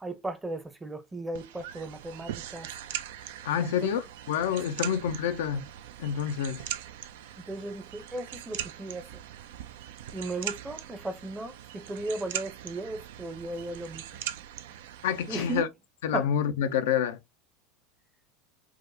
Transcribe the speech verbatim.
hay parte de sociología, hay parte de matemáticas. Ah, ¿en serio? Wow, está muy completa, entonces. Entonces yo dije, eso es lo que quería hacer. Y me gustó, me fascinó. Si pudiera volver a estudiar, estudiaría lo mismo. Ah, qué chido. El amor, la carrera.